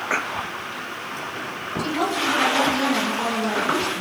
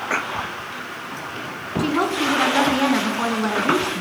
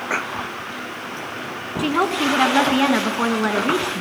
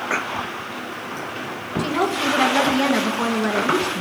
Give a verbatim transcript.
She hoped she would have nothing in her before the wedding.